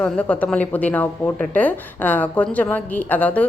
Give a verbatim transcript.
வந்து கொத்தமல்லி புதினாவை போட்டுட்டு கொஞ்சமாக கீ, அதாவது